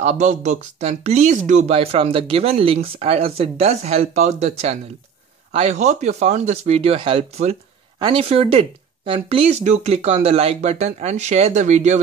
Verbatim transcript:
above books, then please do buy from the given links as it does help out the channel. I hope you found this video helpful, and if you did, then please do click on the like button and share the video with